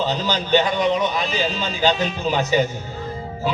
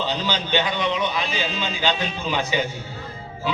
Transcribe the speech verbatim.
હનુમાન બેહાડવા વાળો આજે હનુમાનની રાધનપુરમાં છે હજી